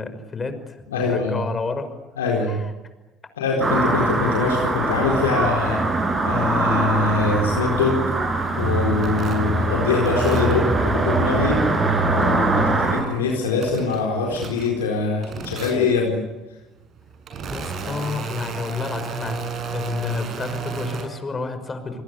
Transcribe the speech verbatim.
الفلات بيرجعوا على ايوه ورا. ايوه ايوه فهمتك فهمتك ماشي عملوا فيها آه، سنيب دوج ودي اشهر كمية سلاسل ما اعرفش دي ت- شغال ايه يا ابني. يا اسطى يعني والله العظيم، انا ال- بتاع ده كنت بشوف الصورة واحد صاحبي